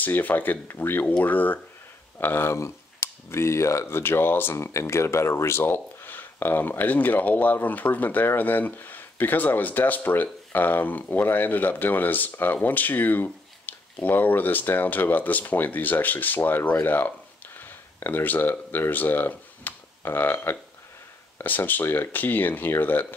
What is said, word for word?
see if I could reorder um, the uh, the jaws and, and get a better result. Um, I didn't get a whole lot of improvement there, and then because I was desperate, um, what I ended up doing is uh, once you lower this down to about this point, these actually slide right out, and there's a there's a, uh, a essentially a key in here that